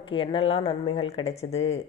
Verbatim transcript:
என்னெல்லாம் நன்மைகள் கிடைச்சிது